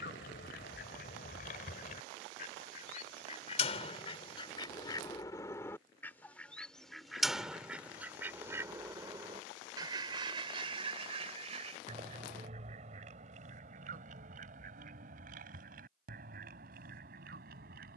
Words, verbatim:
(no speech)